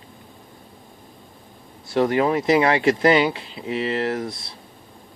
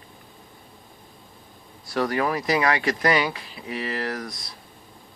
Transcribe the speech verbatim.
So the only thing I could think is